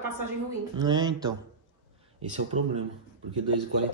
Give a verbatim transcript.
passagem ruim. É, então. Esse é o problema. Porque dois e quarenta